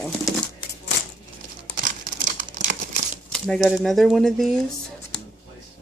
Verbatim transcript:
And I got another one of these.